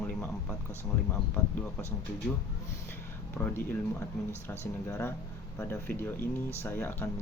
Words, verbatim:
lima empat nol lima empat dua nol tujuh Prodi Ilmu Administrasi Negara. Pada video ini saya akan